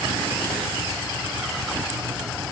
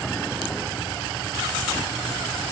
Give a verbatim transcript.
(no speech)